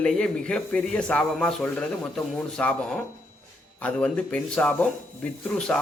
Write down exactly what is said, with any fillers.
இல்லையே மிகப்பெரிய சாபமாக சொல்கிறது மொத்தம் மூணு சாபம். அது வந்து பெண் சாபம், பித்ரு சாபம்.